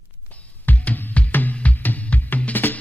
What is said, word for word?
(no speech)